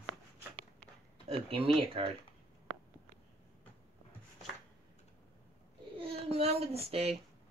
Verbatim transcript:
Oh, give me a card. I'm gonna stay.